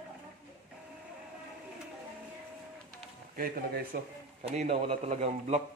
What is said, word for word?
Okay, ito na guys. So, kanina wala talagang block.